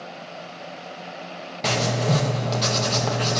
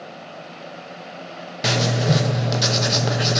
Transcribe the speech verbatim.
(no speech)